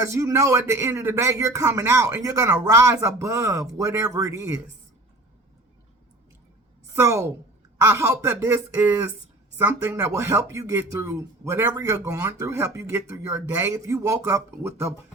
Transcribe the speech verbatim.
you know at the end of the day, you're coming out and you're going to rise above whatever it is. So I hope that this is something that will help you get through whatever you're going through, help you get through your day. If you woke up with the